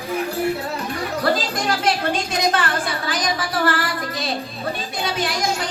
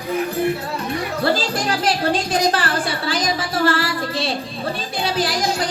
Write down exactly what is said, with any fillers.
Kuniti rabi, kuniti riba. O sa trial ba to ha? Sige. Kuniti rabi, ayaw